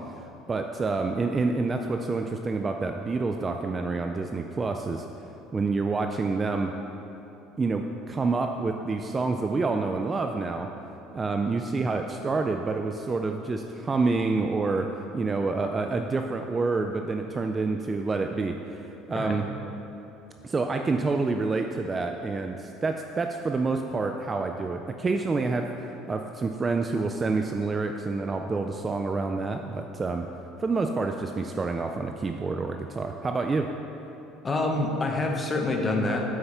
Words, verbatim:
But, um, and, and, and that's what's so interesting about that Beatles documentary on Disney Plus is when you're watching them, you know, come up with these songs that we all know and love now. Um, you see how it started, but it was sort of just humming or, you know, a, a different word, but then it turned into Let It Be. Um, so I can totally relate to that, and that's, that's for the most part how I do it. Occasionally I have uh, some friends who will send me some lyrics, and then I'll build a song around that, but um, for the most part it's just me starting off on a keyboard or a guitar. How about you? Um, I have certainly done that.